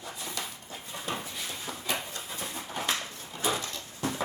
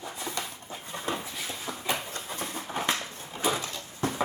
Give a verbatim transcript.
(no speech)